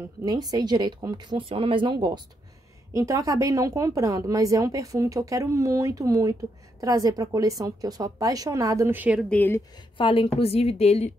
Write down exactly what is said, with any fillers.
Nem sei direito como que funciona, mas não gosto. Então, acabei não comprando, mas é um perfume que eu quero muito, muito trazer pra coleção, porque eu sou apaixonada no cheiro dele. Falo, inclusive, dele